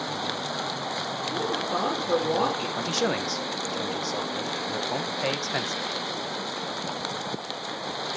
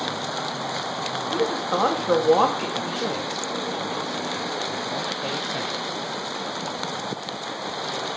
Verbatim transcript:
Thought for walking. fifty shillings. Curiosity. Okay, expensive.